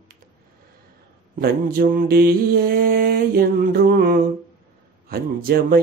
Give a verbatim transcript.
நஞ்சுண்டியே என்றும் அஞ்சமை